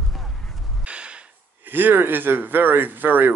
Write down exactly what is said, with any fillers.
Here is a very, very